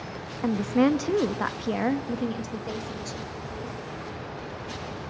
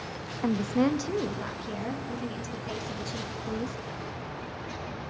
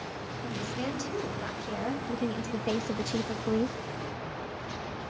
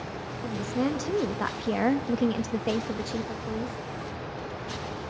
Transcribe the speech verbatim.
"And this man, too," thought Pierre, looking into the face of the chief of police.